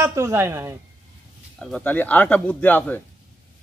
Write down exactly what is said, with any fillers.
তো যায় না। আর তাহলে আরেকটা বুদ্ধি আছে।